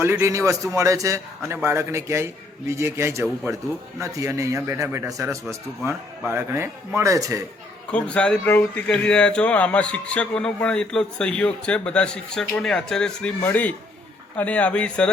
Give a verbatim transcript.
ક્વોલિટીની વસ્તુ મળે છે અને બાળકને ક્યાંય બીજે ક્યાંય જવું પડતું નથી અને અહીંયા બેઠા બેઠા સરસ વસ્તુ પણ બાળકને મળે છે. ખૂબ સારી પ્રવૃત્તિ કરી રહ્યા છો. આમાં શિક્ષકોનો પણ એટલો જ સહયોગ છે. બધા શિક્ષકોને આચાર્યશ્રી મળી અને આવી સરસ